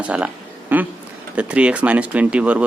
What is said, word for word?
आला. तर three x minus twenty बरोबर